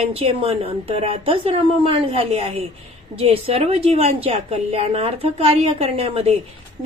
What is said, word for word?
त्यांचे मन अंतरातच रममाण झाले आहे, जे सर्व जीवांच्या कल्याणार्थ कार्य करण्यामध्ये